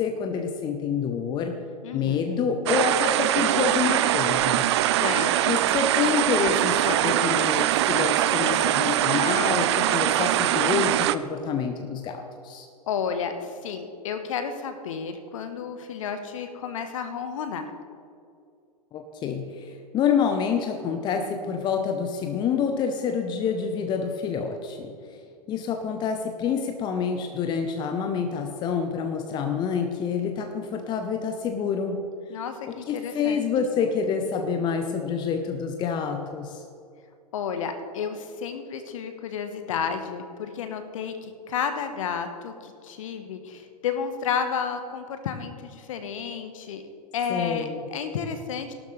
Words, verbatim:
quando eles sentem dor, Uhum. medo ou até pra pedir alguma coisa. E você tem interesse em saber como os filhotes começam a entender o comportamento dos gatos? Olha, sim, eu quero saber quando o filhote começa a ronronar. Ok. Normalmente acontece por volta do segundo ou terceiro dia de vida do filhote. Isso acontece principalmente durante a amamentação para mostrar à mãe que ele está confortável e está seguro. Nossa, O que que fez interessante. você querer saber mais sobre o jeito dos gatos? Olha, eu sempre tive curiosidade, porque notei que cada gato que tive demonstrava comportamento diferente. É, é Sei. interessante